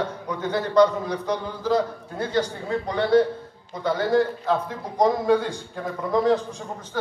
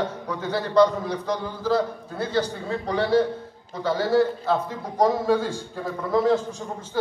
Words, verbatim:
ότι δεν υπάρχουν λεφτόδεντρα την ίδια στιγμή που, λένε, που τα λένε αυτοί που κόνουν με δις και με προνόμια στους εφοπλιστές.